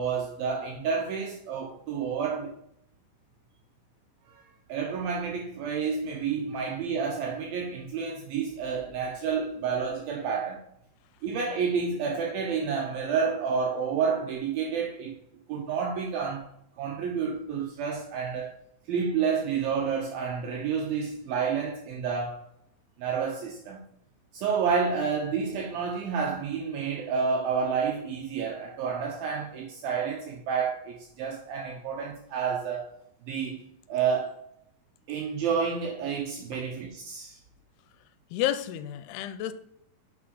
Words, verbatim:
was the interface of, to over electromagnetic phase may be might be a submitted influence these uh, natural biological pattern. Even it is affected in a mirror or over dedicated, it could not be con- contribute to stress and sleepless disorders and reduce this violence in the nervous system. So while uh, this technology has been made uh, our life easier and to understand its silence impact, it's just an importance as uh, the uh, enjoying its benefits. Yes, Vinay, and the